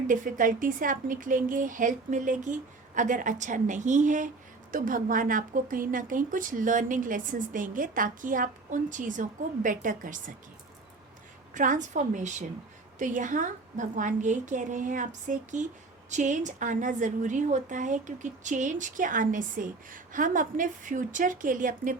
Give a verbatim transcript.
Difficulty से आप निकलेंगे, हेल्प मिलेगी। अगर अच्छा नहीं है तो भगवान आपको कहीं ना कहीं कुछ लर्निंग लेसन्स देंगे ताकि आप उन चीज़ों को बेटर कर सकें। ट्रांसफॉर्मेशन, तो यहाँ भगवान यही कह रहे हैं आपसे कि चेंज आना ज़रूरी होता है, क्योंकि चेंज के आने से हम अपने फ्यूचर के लिए, अपने